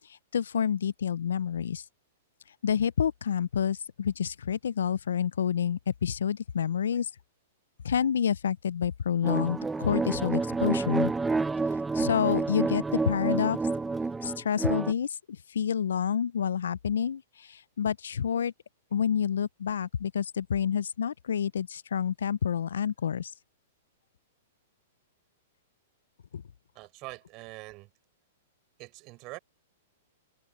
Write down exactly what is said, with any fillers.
to form detailed memories. The hippocampus, which is critical for encoding episodic memories, can be affected by prolonged cortisol exposure. So you get the paradox. Stressful days feel long while happening, but short when you look back because the brain has not created strong temporal anchors. That's right, and it's interesting